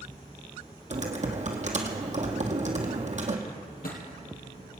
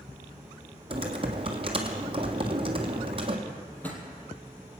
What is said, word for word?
(no speech)